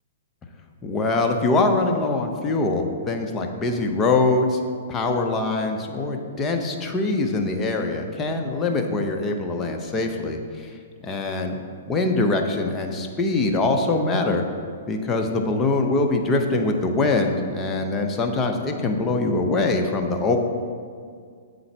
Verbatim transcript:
Well, if you are running low on fuel, things like busy roads, power lines, or dense trees in the area can limit where you're able to land safely. And wind direction and speed also matter because the balloon will be drifting with the wind, and then sometimes it can blow you away from the open.